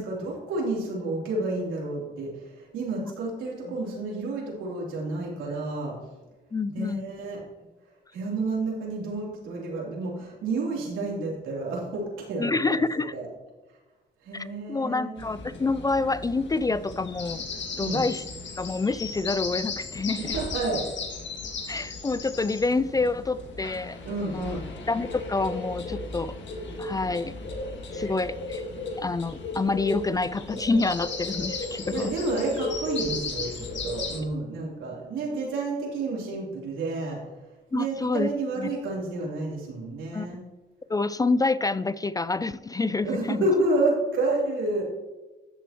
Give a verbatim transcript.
どこにその置けばいいんだろうって、今使ってるところもそんな広いところじゃないから、うんうん。ね、部屋の真ん中にドンってトイレがあって、でも匂いしないんだったら OK なのかな、それ。へもうなんかえ。私の場合はインテリアとかも度うん。外視とかもう無視せざるを得なくて はもうちょっと利便性をとって、い。うんうその見ん。た目とかはもうちょっと、はい、すごい、あの、あまり良くない形にはなってるんですけいや、でど。もあれかっこいいですよ、きっと。うん、なんかね、デザイン的にもシンプルで、まあで、見そうですた目に悪ね。い感じではないですもんうん。ね。そう存在感だけがあるっていう感じ。わかる。